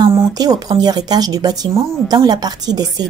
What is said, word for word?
Monté au premier étage du bâtiment, dans la partie des C